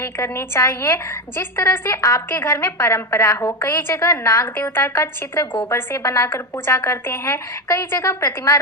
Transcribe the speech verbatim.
करनी चाहिए जिस तरह से आपके घर में परंपरा हो। कई जगह नाग देवता का चित्र गोबर से बनाकर पूजा करते हैं, कई जगह प्रतिमा